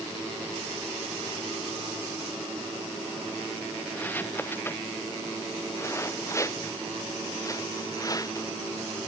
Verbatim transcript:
(no speech)